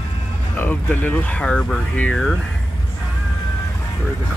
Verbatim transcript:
of the little harbor here, where the